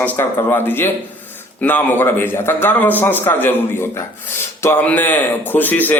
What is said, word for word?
संस्कार करवा दीजिए, नाम वगैरह भेजा था। गर्भ संस्कार जरूरी होता है। तो हमने खुशी से